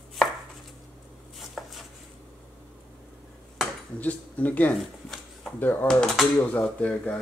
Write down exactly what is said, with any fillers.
And just and again, there are videos out there, guys.